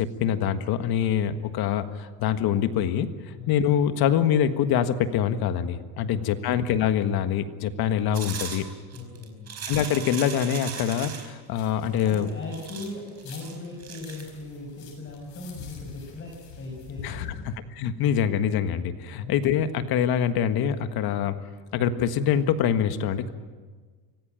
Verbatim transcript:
చెప్పిన దాంట్లో అని ఒక దాంట్లో ఉండిపోయి, నేను చదువు మీద ఎక్కువ ధ్యాస పెట్టేవాడిని కాదండి. అంటే జపాన్‌కెలాగెళ్ళాలి? జపాన్ ఎలా ఉంటది? అంటే అక్కడికెళ్ళగానే అక్కడ ఆహ్, అంటే నిజంగా. నిజంగా అండి. అయితే అక్కడ ఎలాగంటే అండి, అక్కడ, అక్కడ ప్రెసిడెంటో, ప్రైమ్ మినిస్టరో అండి